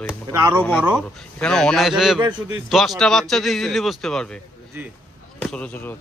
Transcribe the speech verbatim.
এটা আরো বড়, এখানে অনায়াসে দশটা বাচ্চা ইজিলি বসতে পারবে। জি ছোট ছোট